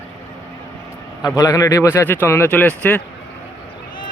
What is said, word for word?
আর ভোলা এখানে রেডি বসে আছে, চন্দনদা চলে এসছে।